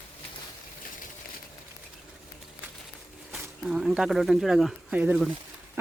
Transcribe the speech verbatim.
ఇంకా అక్కడ ఉంటుంది చూడగా ఎదురుకుండా